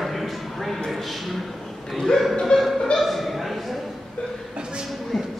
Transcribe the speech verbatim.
Greenwich. How do you say it? Greenwich.